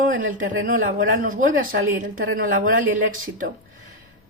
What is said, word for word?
en el terreno laboral, nos vuelve a salir el terreno laboral y el éxito.